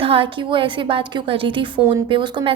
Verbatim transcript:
था कि वो ऐसे बात क्यों कर रही थी फ़ोन पे, उसको